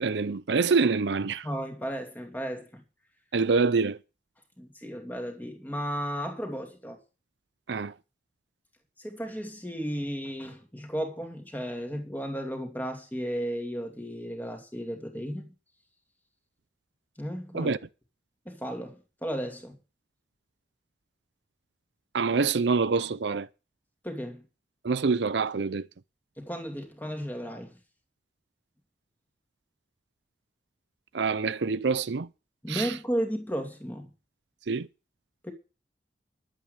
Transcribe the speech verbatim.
Nel palestra o nel bagno? No, in palestra, in palestra. Hai sbagliato a dire. Sì, ho sbagliato a dire. Ma a proposito, Eh, se facessi il coppo, cioè se quando lo comprassi e io ti regalassi le proteine, eh? va Come? bene. E fallo, fallo adesso. Ah, ma adesso non lo posso fare. Perché? Non ho soldi sulla carta, ti ho detto. E quando, ti- quando ce l'avrai? Ah, mercoledì prossimo? Mercoledì prossimo. Sì? Per-